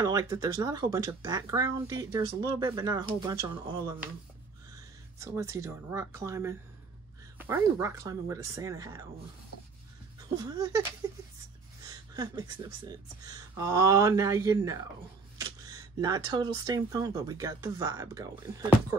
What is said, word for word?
I like that there's not a whole bunch of background. There's a little bit, but not a whole bunch on all of them. So what's he doing? Rock climbing. Why are you rock climbing with a Santa hat on? What? That makes no sense. Oh, now you know. Not total steampunk, but we got the vibe going. Of course.